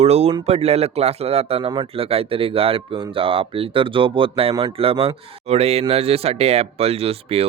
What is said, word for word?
थोडं ऊन पडलेलं क्लासला जाताना म्हटलं काहीतरी गार पिऊन जावं, आपली तर झोप होत नाही म्हटलं मग थोडे एनर्जीसाठी ॲपल ज्यूस पिऊ.